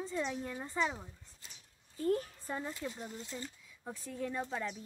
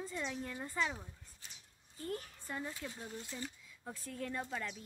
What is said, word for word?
Se dañan los árboles y son los que producen oxígeno para vivir.